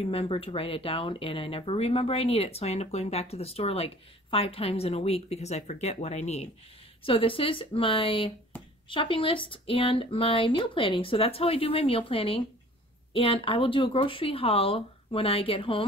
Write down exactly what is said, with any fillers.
remember to write it down, and I never remember I need it, so I end up going back to the store like five times in a week because I forget what I need. So this is my shopping list and my meal planning. So that's how I do my meal planning, and I will do a grocery haul when I get home.